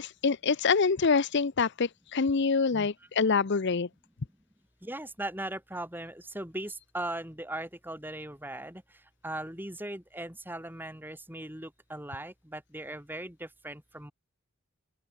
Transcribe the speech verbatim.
It's, it's an interesting topic. Can you like elaborate? Yes, not not a problem. So based on the article that I read, uh, lizard and salamanders may look alike, but they are very different from